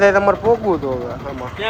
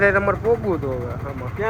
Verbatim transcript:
તમારે પોગવું તો હવે આમાં